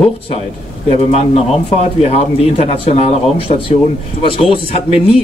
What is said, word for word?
Hochzeit der bemannten Raumfahrt. Wir haben die internationale Raumstation. So was Großes hatten wir nie